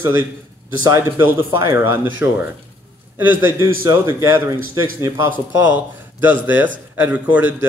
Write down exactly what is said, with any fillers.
So they decide to build a fire on the shore. And as they do so, they're gathering sticks, and the Apostle Paul does this, as recorded